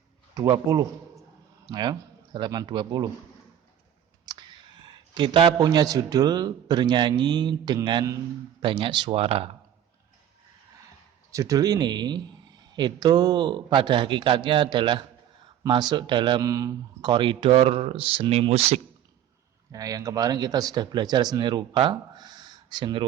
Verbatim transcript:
dua puluh ya, halaman dua puluh. Kita punya judul bernyanyi dengan banyak suara. Judul ini itu pada hakikatnya adalah masuk dalam koridor seni musik. Ya, yang kemarin kita sudah belajar seni rupa, seni rupa